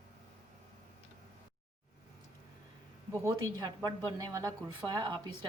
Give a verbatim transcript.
बहुत ही झटपट बनने वाला कुल्फ़ा है। आप इस